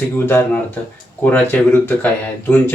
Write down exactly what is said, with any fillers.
उदाहरणार्थ कोराच्या विरुद्ध काय आहे, दोनच्या